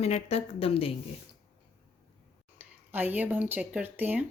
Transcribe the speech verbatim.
Minute तक दम देंगे। आइए अब हम चेक करते हैं।